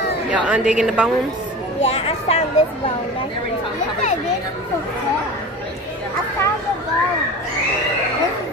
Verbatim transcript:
Y'all undigging the bones? Yeah, I found this bone. Look at this. I found the bone. This is